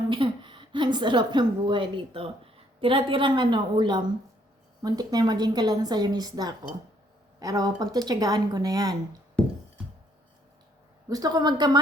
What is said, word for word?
Ang sarap ng buhay dito. Tira-tirang ano, ulam. Muntik na yung maging kalansa yung isda ko. Pero pagtatsagaan ko na yan. Gusto ko magkamay.